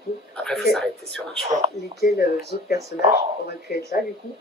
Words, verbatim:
Après, il faut s'arrêter sur un choix. Lesquels autres personnages auraient pu être là, du coup?